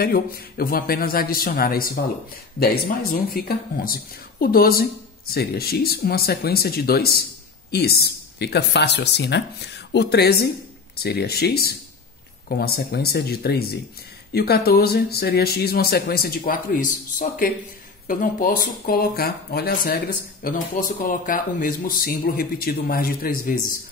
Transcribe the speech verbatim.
eu vou apenas adicionar a esse valor. dez mais um fica onze. O doze seria x, uma sequência de dois i's. Fica fácil assim, né? O treze seria x com uma sequência de três i. E o quatorze seria x, uma sequência de quatro i's. Só que eu não posso colocar, olha as regras, eu não posso colocar o mesmo símbolo repetido mais de três vezes.